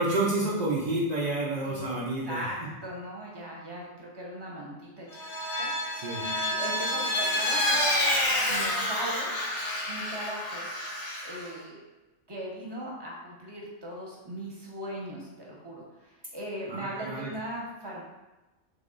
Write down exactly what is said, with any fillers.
colchón se hizo cobijita ya de las dos sabanitas. Exacto, ¿no? Ya ya creo que era una mantita chiquitita. Sí. Y empezó a tocar mi chavo, mi chavo, pues, eh, que vino a cumplir todos mis sueños, te lo juro. Eh, me hablan de Ay. una far